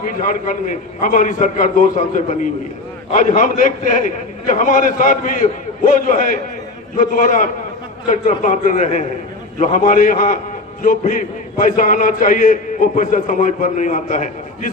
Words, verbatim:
झारखंड में हमारी सरकार दो साल से बनी हुई है। आज हम देखते हैं कि हमारे साथ भी वो जो है जो द्वारा चर्चा प्राप्त कर रहे हैं, जो हमारे यहाँ जो भी पैसा आना चाहिए वो पैसा समय पर नहीं आता है।